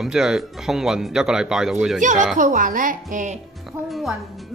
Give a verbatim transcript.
咁即係空運一個禮拜到嘅啫。之後咧，佢話咧誒空運。